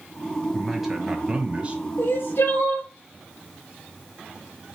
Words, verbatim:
We might have not done this. Please don't.